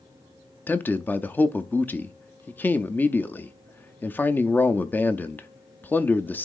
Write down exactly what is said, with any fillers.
Tempted by the hope of booty, he came immediately, and finding Rome abandoned, plundered the